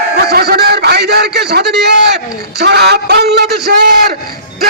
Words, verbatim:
প্রশাসনের ভাইদেরকে সাথে নিয়ে সারা বাংলাদেশের